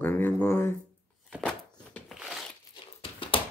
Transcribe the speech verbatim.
Come here, boy.